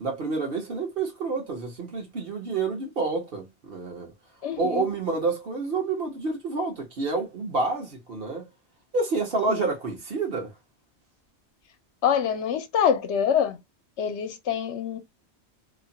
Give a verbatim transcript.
Na primeira vez você nem foi escrota, você simplesmente pediu o dinheiro de volta. Né? Ou, ou Uhum. me manda as coisas ou me manda o dinheiro de volta, que é o, o básico, né? E assim, essa loja era conhecida? Olha, no Instagram, eles têm.